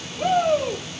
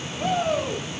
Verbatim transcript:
Woo!